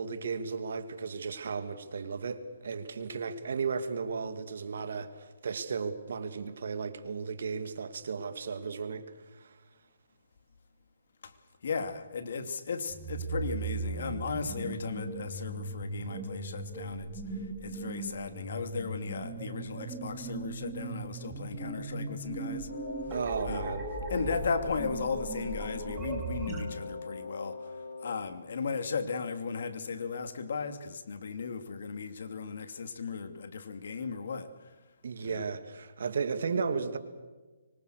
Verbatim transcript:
the game's alive because of just how much they love it and can connect anywhere from the world. It doesn't matter. They're still managing to play like older games that still have servers running. Yeah, it, it's it's it's pretty amazing. Um, honestly, every time a, a server for a game I play shuts down, it's it's very saddening. I was there when the uh, the original Xbox server shut down. I was still playing Counter-Strike with some guys. Oh. Um, and at that point, it was all the same guys. We we, we knew each other pretty well. Um, and when it shut down, everyone had to say their last goodbyes because nobody knew if we were going to meet each other on the next system or a different game or what. Yeah, I think I think that was the